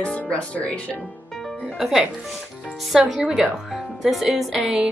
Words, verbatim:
Restoration. Okay, so here we go. This is a